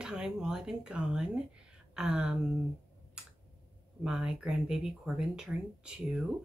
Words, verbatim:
time while I've been gone. Um, my grandbaby Corbin turned two,